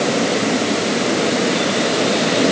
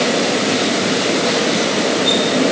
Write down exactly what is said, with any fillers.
(no speech)